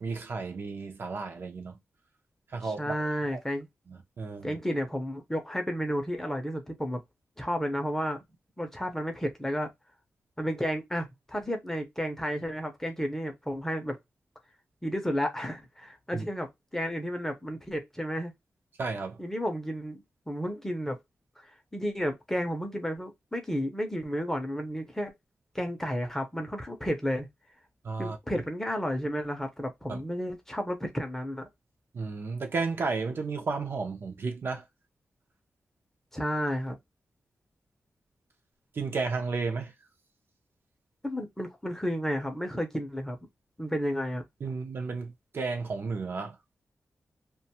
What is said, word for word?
มีไข่มีสาหร่ายอะไรอย่างงี้เนาะถ้าเขาใช่วางแกงนะเออแกงจืดเนี่ยผมยกให้เป็นเมนูที่อร่อยที่สุดที่ผมแบบชอบเลยนะเพราะว่ารสชาติมันไม่เผ็ดแล้วก็มันเป็นแกงอ่ะถ้าเทียบในแกงไทยใช่ไหมครับแกงจืดนี่ผมให้แบบดีที่สุดแล้วแล้วเทียบกับแกงอื่นที่มันแบบมันเผ็ดใช่ไหมใช่ครับอย่างนี้ผมกินผมเพิ่งกินแบบจริงๆแบบแกงผมเพิ่งกินไปเพิ่งไม่กี่ไม่กี่มื้อก่อนมันมีแค่แกงไก่อะครับมันค่อนข้างเผ็ดเลยอ่คือเผ็ดามันก็อร่อยใช่ไหมล่ะครับแต่แบบผมไม่แบบได้ชอบรสเผ็ดขนาดนั้นอะ อืมแต่แกงไก่มันจะมีความหอมของพริกนะใช่ครับกินแกงฮังเลไหมเอ้ยมันมันมันคือยังไงอะครับไม่เคยกินเลยครับมันเป็นยังไงอะอืมมันเป็นแกงของเหนือ